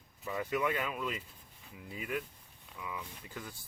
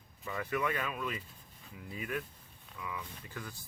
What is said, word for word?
but I feel like I don't really need it um, because it's